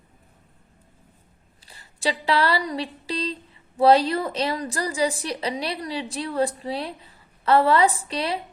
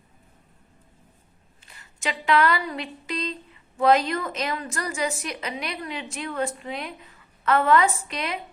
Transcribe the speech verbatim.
चट्टान, मिट्टी, वायु एवं जल जैसी अनेक निर्जीव वस्तुएं आवास के